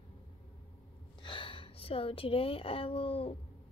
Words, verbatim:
So today I will